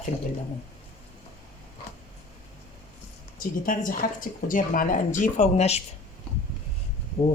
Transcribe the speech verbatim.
بالليمون. تيجي تاخدي حاجتك خديها بمعلقه نضيفه وناشفه.